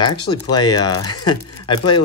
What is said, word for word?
I actually play, uh, I play